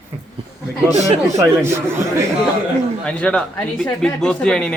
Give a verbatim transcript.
Big boss silent. അനീഷേട്ടാ big boss